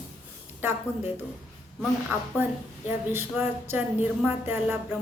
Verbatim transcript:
टाकून देतो. मग आपण या विश्वाच्या निर्मात्याला ब्रह्म